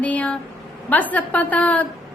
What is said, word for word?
ਬਸ ਆਪਾਂ ਤਾਂ